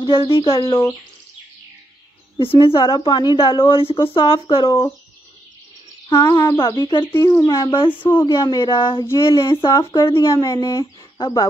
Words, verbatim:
जल्दी कर लो। इसमें सारा पानी डालो और इसको साफ़ करो। हाँ हाँ भाभी करती हूँ मैं, बस हो गया मेरा। ये लें, साफ़ कर दिया मैंने। अब